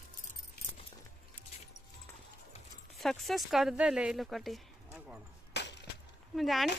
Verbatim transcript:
success करदेले लोकटी मु जानी